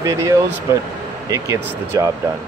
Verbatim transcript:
videos, but it gets the job done.